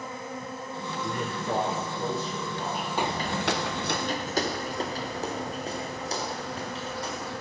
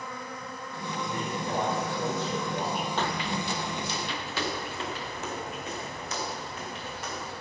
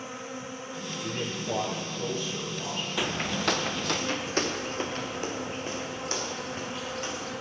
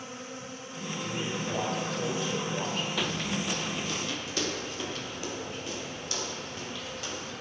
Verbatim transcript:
Make that closer to Washington.